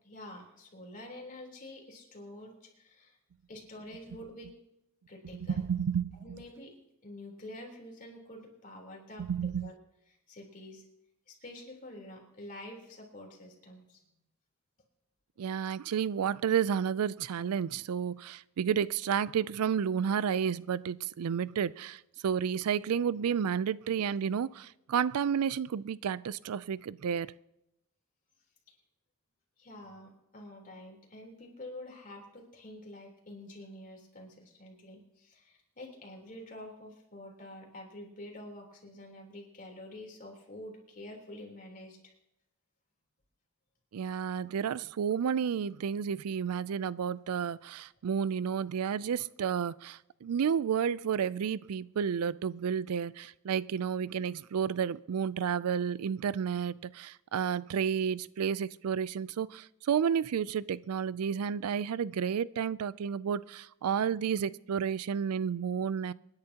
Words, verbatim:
Yeah, solar energy storage storage would be critical, and maybe nuclear fusion could power the bigger cities, especially for lo- life support systems. Yeah, actually, water is another challenge. So we could extract it from lunar ice, but it's limited. So recycling would be mandatory, and you know, contamination could be catastrophic there. Yeah, uh, right. And people would have to think like engineers consistently. Like every drop of water, every bit of oxygen, every calories of food carefully managed. Yeah, there are so many things if you imagine about the moon, you know, they are just a new world for every people uh, to build there. Like, you know, we can explore the moon travel, internet, uh, trades, place exploration. So, so many future technologies. And I had a great time talking about all these exploration in moon